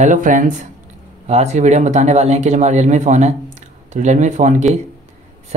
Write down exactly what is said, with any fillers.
hello friends, आज की video में बताने वाले हैं कि जो हमारा रियलमी फ़ोन है तो रियलमी फ़ोन की